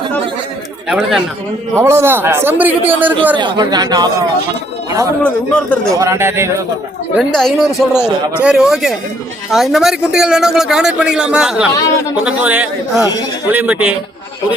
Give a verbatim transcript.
அவ்வளவுதான். செம்பரி குட்டி ஒண்ணு இருக்கு பாருங்க. அவங்களுக்கு இன்னொருத்தருக்கு ரெண்டு ஐநூறு சொல்றாரு. சரி ஓகே. இந்த மாதிரி குட்டிகள் வேணும் உங்களுக்கு கான்டாக்ட் பண்ணிக்கலாமா? புளியம்பட்டி